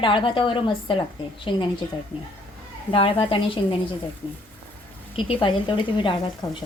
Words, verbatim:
डाळ भातावर मस्त लागते शेंगदाण्याची चटणी. डाळ भात आणि शेंगदाण्याची चटणी किती पाहिजे तेवढे तुम्ही डाळ भात खाऊ शकता.